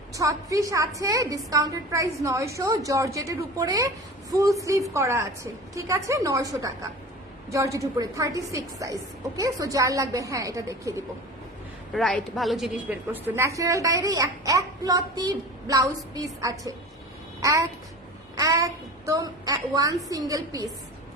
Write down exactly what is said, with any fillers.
ছত্রিশ আছে, discounted price নয়শো, জর্জেটের উপরে ফুল স্লিভ করা আছে, ঠিক আছে, নয়শো টাকা জর্জেটের উপরে, থার্টি সিক্স সাইজ। ওকে, সো যার লাগবে হ্যাঁ এটা দেখিয়ে দিব। রাইট, ভালো জিনিস বের করছো। ন্যাচারাল ডায়েরি এক ক্লথি ব্লাউজ পিস আছে, এক একদম ওয়ান সিঙ্গেল পিস,